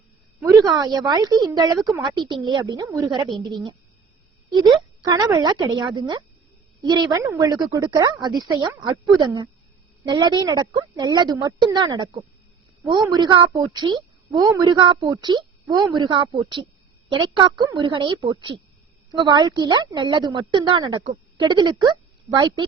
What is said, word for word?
முருகா என் வாழ்க்கை இந்த அளவுக்கு மாத்திட்டீங்களே அப்படின்னு முருகரை வேண்டுவீங்க. இது கனவெல்லாம் கிடையாதுங்க. இறைவன் உங்களுக்கு கொடுக்கிற அதிசயம், அற்புதங்க. நல்லதே நடக்கும், நல்லது மட்டும்தான் நடக்கும். ஓ முருகா போற்றி, ஓ முருகா போற்றி, ஓ முருகா போற்றி, எனக்காக்கும் முருகனே போற்றி. உங்க வாழ்க்கையில நல்லது மட்டும்தான் நடக்கும், கெடுதலுக்கு வாய்ப்பே